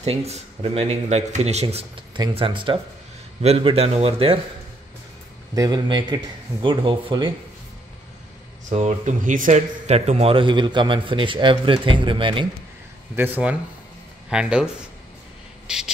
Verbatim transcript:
things remaining, like finishing things and stuff will be done over there. They will make it good, hopefully. So to, he said that tomorrow he will come and finish everything remaining. This one, handles.